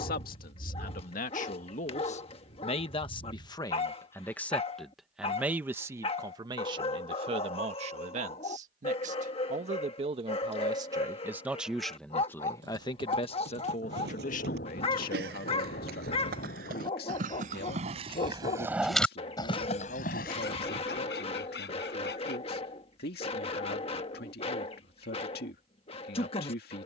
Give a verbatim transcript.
substance and of natural laws, may thus be framed and accepted and may receive confirmation in the further march of events. Next, although the building on Palestre is not usual in Italy, I think it best to set forth the traditional way to show how they were constructed. Greeks, yeah. First, there were two slabs, meaning mounting parts of twenty or twenty-five floors. These may have twenty-eight or thirty-two, making up two feet